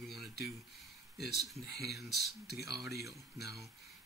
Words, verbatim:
we want to do is enhance the audio. Now,